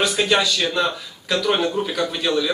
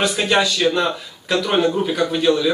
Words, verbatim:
происходящее на контрольной группе, как вы делали